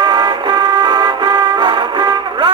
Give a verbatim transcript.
(no speech)